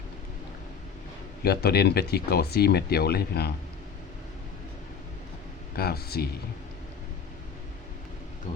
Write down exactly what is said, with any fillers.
เหลือตัวเด่นไปที่เก้าสี่เม็ดเดียวเลยพี่น้องเก้าสี่